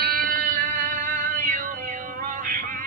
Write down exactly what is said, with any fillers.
(no speech)